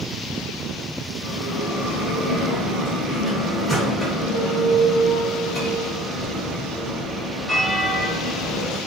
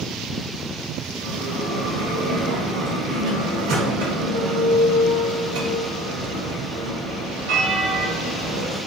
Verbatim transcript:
(no speech)